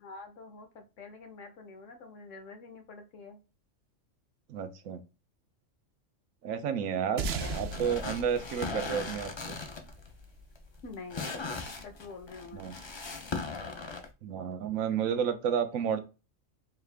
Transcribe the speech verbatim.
हाँ तो हो सकते हैं, लेकिन मैं तो नहीं हूँ ना, तो मुझे जरूरत ही नहीं पड़ती है। अच्छा, ऐसा नहीं है यार, आप तो अंडर एस्टिमेट कर रहे हो अपने आप को। नहीं नहीं, सच बोल रही हूँ मैं। हाँ हाँ, मैं मुझे तो लगता था आपको मॉडल